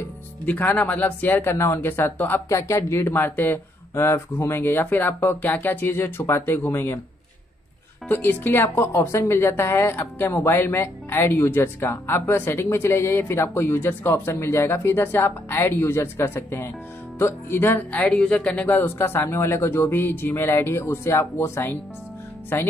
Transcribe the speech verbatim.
दिखाना मतलब शेयर करना उनके साथ। तो आप क्या क्या डिलीट मारते घूमेंगे या फिर आप क्या क्या चीज छुपाते घूमेंगे, तो इसके लिए आपको ऑप्शन मिल जाता है आपके मोबाइल में ऐड यूजर्स का। आप सेटिंग में चले जाइए, फिर आपको यूजर्स का ऑप्शन मिल जाएगा, फिर इधर से आप ऐड यूजर्स कर सकते हैं। तो इधर ऐड यूजर करने के बाद उसका सामने वाले को जो भी जीमेल आईडी है उससे आप वो साइन साइन